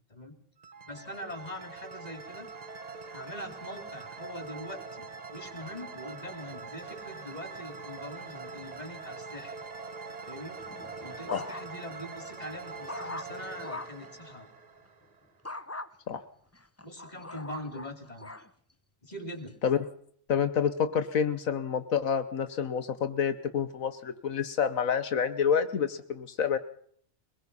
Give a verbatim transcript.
تمام. بس انا لو هعمل حاجه زي كده هعملها في موقع هو دلوقتي مش مهم وقدام مهم، زي فكره دلوقتي الكومباوند البني بتاع الساحل، منطقه الساحل دي لو جيت بصيت عليها من خمستاشر سنه كانت صحراء. صح. بصوا كام كومباوند دلوقتي اتعمل، كتير جدا. طب طب انت بتفكر فين مثلا منطقة بنفس المواصفات ديت تكون في مصر، تكون لسه معلهاش العين دلوقتي بس في المستقبل؟